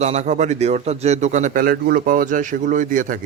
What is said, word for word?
দানা খাবারই দিই, অর্থাৎ যে দোকানে প্যালেটগুলো পাওয়া যায় সেগুলোই দিয়ে থাকি।